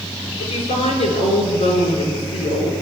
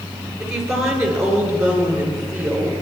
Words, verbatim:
If you find an old bone in the field,